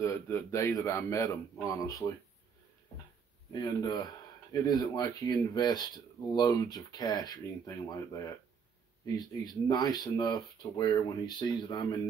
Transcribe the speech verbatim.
the, the day that I met him, honestly. And uh, it isn't like he invests loads of cash or anything like that. He's, he's nice enough to where when he sees that I'm in